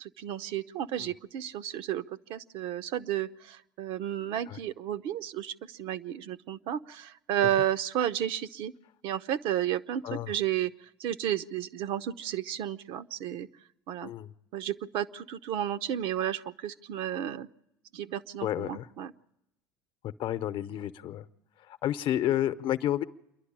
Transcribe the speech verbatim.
trucs financiers et tout, en fait, j'ai Mmh. écouté sur ce ce le podcast, heu, soit de, heu, Ouais. Maggie Robbins ou je sais pas que c'est Maggie, je me trompe pas, Mmh mh. heu, soit Jay Shetty et en fait, heu, il y a plein de trucs que Ah. j'ai tu sais tu sais les les informations que tu sélectionnes, tu vois? C'est voilà. Mmh. Moi, j'écoute pas tout, tout, tout en entier, mais voilà, je prends que ce qui me ce qui est pertinent Ouais, pour ouais, moi. ouais. Ouais. Ouais, pareil dans les livres et tout, ouais. Ah oui, c'est, heu, Maggie Robbins?